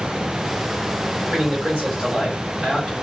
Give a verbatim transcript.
bringing the princess to life. I ought to